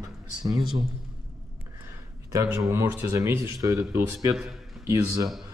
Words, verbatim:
снизу. И также вы можете заметить, что этот велосипед из